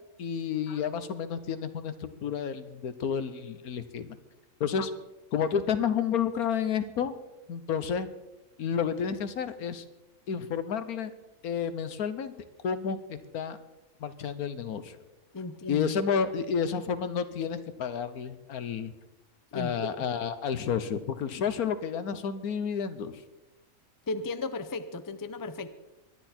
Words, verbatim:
y ya más o menos tienes una estructura del, de todo el, el esquema. Entonces, como tú estás más involucrado en esto, entonces lo que tienes que hacer es informarle eh, mensualmente cómo está marchando el negocio. Entiendo. Y de, ese modo, y de esa forma no tienes que pagarle al, a, a, al socio, porque el socio lo que gana son dividendos. Te entiendo perfecto, te entiendo perfecto.